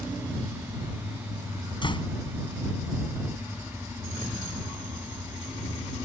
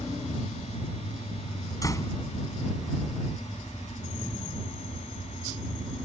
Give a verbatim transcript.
(no speech)